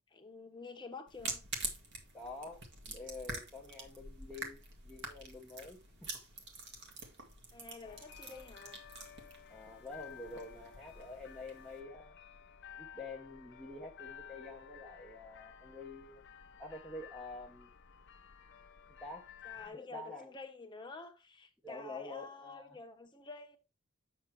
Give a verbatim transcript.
Bạn nghe K-pop chưa? Có, để có nghe album đi, đi cái album mới. À, là bạn thích xê đê hả? À, với hôm vừa rồi mà hát ở em a em a á, Big Bang giê đê hát cùng với Taeyong với lại Henry, à phải Henry, um, ta? Trời, bây giờ còn Sunri gì nữa? Trời ơi, bây giờ còn Sunri.